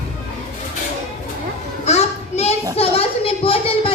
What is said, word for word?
आपने सवाल सुने बहुत जल्द